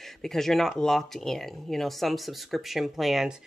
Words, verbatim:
because you're not locked in. You know, some subscription plans,